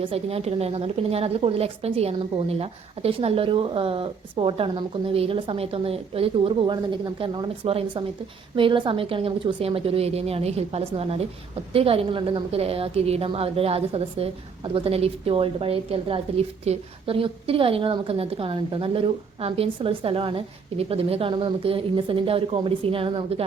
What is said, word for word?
Site ഞാൻ ഇട്ടിട്ടുണ്ടായിരുന്നു. പിന്നെ ഞാൻ അതിൽ കൂടുതൽ എക്സ്പ്ലെയിൻ ചെയ്യാനൊന്നും പോകുന്നില്ല. അത്യാവശ്യം നല്ലൊരു സ്പോട്ടാണ്. നമുക്കൊന്ന് വെയിലുള്ള സമയത്തൊന്ന് ഒരു ടൂർ പോകുകയാണെന്നുണ്ടെങ്കിൽ നമുക്ക് എറണാകുളം എക്സ്പ്ലോർ ചെയ്യുന്ന സമയത്ത് വെയിലുള്ള സമയമൊക്കെ ആണെങ്കിൽ നമുക്ക് ചൂസ് ചെയ്യാൻ പറ്റിയ ഒരു ഏരിയ തന്നെയാണ് ഹിൽ പാലസ് എന്ന് പറഞ്ഞാൽ. ഒത്തിരി കാര്യങ്ങളുണ്ട്. നമുക്ക് കിരീടം, അവരുടെ രാജസദസ്സ്, അതുപോലെ തന്നെ ലിഫ്റ്റ്, ഓൾഡ് പഴയ കേരളത്തിലെ ആദ്യത്തെ ലിഫ്റ്റ് തുടങ്ങി ഒത്തിരി കാര്യങ്ങൾ നമുക്ക് അതിനകത്ത് കാണാനുണ്ട്. നല്ലൊരു ആംബിയൻസ് ഉള്ളൊരു സ്ഥലമാണ്. പിന്നെ ഈ പ്രതിമയെ കാണുമ്പോൾ നമുക്ക് ഇന്നസെൻറ്റിൻ്റെ ആ ഒരു കോമഡി സീനാണ് നമുക്ക്